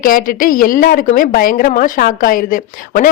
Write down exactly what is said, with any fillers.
கேட்டுட்டு எல்லாருக்குமே பயங்கரமா ஷாக் ஆயிருது. உடனே